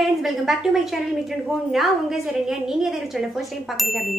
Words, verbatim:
Friends, welcome back to my channel Mithran Home. நான் உங்க சரண்யா. நீங்க இந்த சேனலை first time பாக்குறீங்க அப்படினா